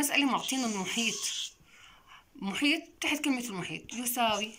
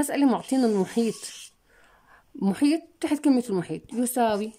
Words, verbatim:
اسألي معطينا المحيط. محيط تحت كلمة المحيط يساوي